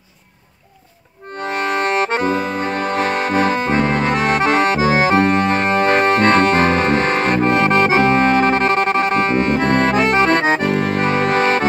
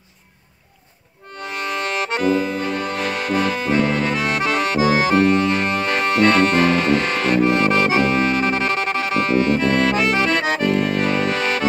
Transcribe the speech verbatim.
(no speech)